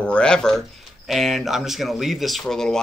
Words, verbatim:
wherever. And I'm just going to leave this for a little while.